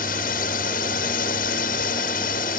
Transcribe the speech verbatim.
(no speech)